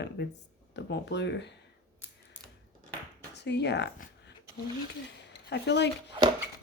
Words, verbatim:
with the more blue. So yeah, I feel like